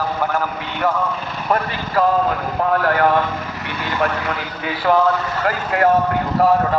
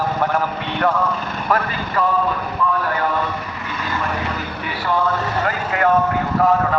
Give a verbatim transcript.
Manampira, Patika, Palaya, Vinipatno Niteshwa, Kaikaya, Priyukarana.